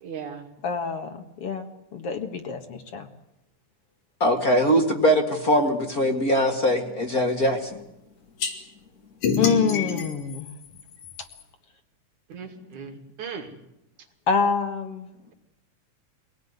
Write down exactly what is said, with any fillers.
Yeah. Uh, yeah, it'd be Destiny's Child. Okay, who's the better performer between Beyonce and Janet Jackson? Mm. Mm-mm-mm. Um,